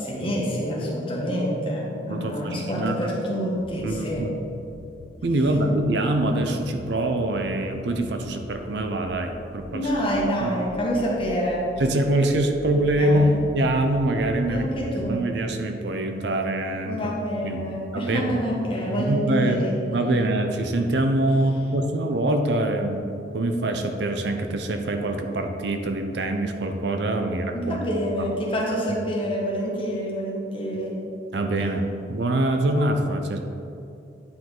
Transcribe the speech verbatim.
Sì, sì, assolutamente. portafoglio Rispetto per pagato. tutti, Mm, mm, sì. mm. Quindi vabbè, vediamo, adesso ci provo e poi ti faccio sapere come va, dai, per qualsiasi Dai, cosa. dai, fammi sapere. Se c'è qualsiasi problema, mi Eh, chiamo, magari mi anche ricordo e tu. vediamo se mi puoi aiutare anche Va di più. bene. Va bene? Ok, Comunque, volentieri. va bene, ci sentiamo la prossima volta e poi mi fai sapere se anche te se fai qualche partita di tennis, qualcosa, mi Va racconti. bene, ti faccio sapere, volentieri, volentieri. Va bene. Buona giornata, Francesco.